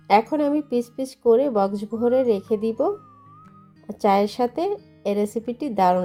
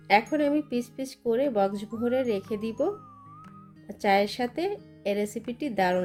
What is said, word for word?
এখন আমি piece piece করে বক্স ভরে রেখে দিব। চায়ের সাথে এই রেসিপিটি দারুণ